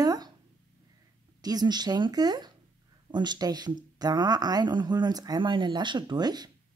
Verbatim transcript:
diesen Schenkel und stechen da ein und holen uns einmal eine Lasche durch.